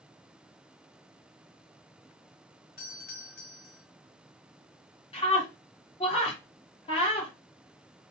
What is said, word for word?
Ha! Wah!